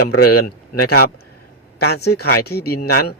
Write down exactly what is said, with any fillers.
ดำเนินนะครับการซื้อขายที่ดินนั้น